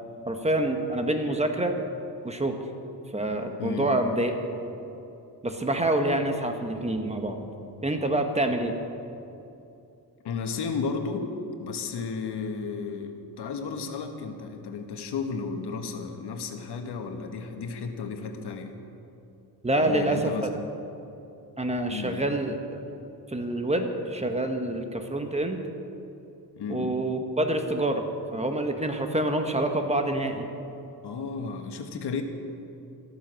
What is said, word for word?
حرفيًا أنا بين مذاكرة وشغل، فالموضوع إمم. مضايقني، بس باحاول يعني أسعى في الاتنين مع بعض. أنت بقى بتعمل إيه؟ أنا same برضه، بس كنت عايز برضه أسألك أنت أنت أنت الشغل والدراسة نفس الحاجة والّا دي ح دي في حتة ودي في حتة تانية؟ لا يعني للأسف لأ، مثلًا أنا إمم، شغال في الweb، شغال كfront end إمم. وبادرس تجارة، فهُم الاتنين حرفيًا ما لهمش علاقة ببعض نهائي. آه، شُفت كارير